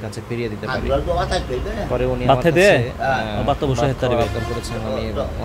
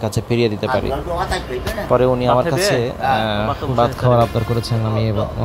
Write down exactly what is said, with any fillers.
কাছে ফিরিয়ে দিতে পারি। পরে উনি আমার কাছে বাদ খাওয়ার আবদার করেছেন, আমি